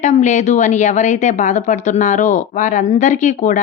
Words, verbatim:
లేదు అని ఎవరైతే బాధపడుతున్నారో వారందరికీ కూడా